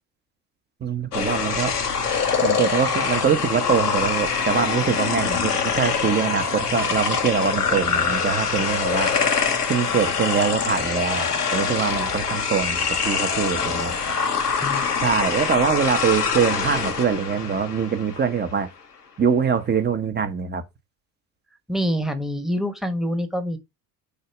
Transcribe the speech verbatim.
อืมผมว่ามันก็เหมือนเด็กมันก็มันก็รู้สึกว่าโตแต่เราแต่ว่ามันรู้สึกว่าแม่เนี่ยไม่ใช่คุยเรื่องอนาคตก็เราไม่เชื่อเราว่ามันโตมันจะถ้าเป็นเรื่องแบบว่าที่มันเกิดขึ้นแล้วแล้วผ่านมาแล้วอะผมรู้สึกว่ามันค่อนข้างตรงกับที่เขาพูดอย่างนี้ใช่แล้วแต่ว่าเวลาไปเดินห้างกับเพื่อนอะไรเงี้ยแบบว่ามีจะมีเพื่อนที่แบบว่ายุให้เราซื้อนู่นนี่นั่นเนี่ยครับมีค่ะมีอีลูกชังยูนี่ก็มี